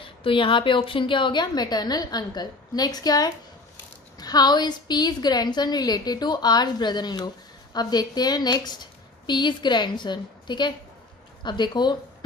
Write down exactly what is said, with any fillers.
तो यहाँ पे ऑप्शन क्या हो गया, मैटरनल अंकल। नेक्स्ट क्या है, how is Ps grandson related two hours brother in law. अब देखते हैं नेक्स्ट, पीज ग्रैंडसन, ठीक है। अब देखो